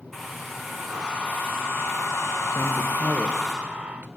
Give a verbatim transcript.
Evet.